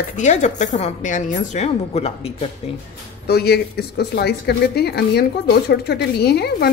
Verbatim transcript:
रख दिया जब तक हम अपने अनियंस जो हैं वो गुलाबी करते हैं। तो ये इसको स्लाइस कर लेते हैं। अनियन को दो छोटे छोटे लिए हैं, वन